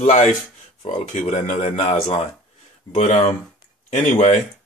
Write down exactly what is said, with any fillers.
Life for all the people that know that Nas line. But um, anyway,